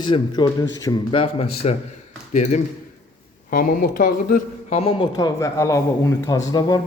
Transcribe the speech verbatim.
Bizim gördüğünüz kimi, bax mən sizə dedim, hamam otağıdır. Hamam otağı və əlavə unitazı da var.